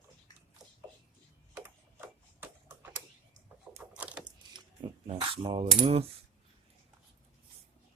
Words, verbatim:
Not small enough.